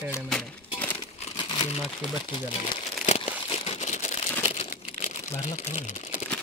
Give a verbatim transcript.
टेढ़े मेढ़े दिमाग की बत्ती जला भरला